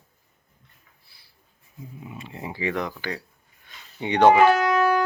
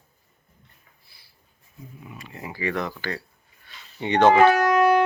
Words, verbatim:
ఇంక ఇదొకటి ఇదొకటి